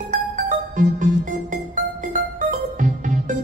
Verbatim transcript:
(no speech)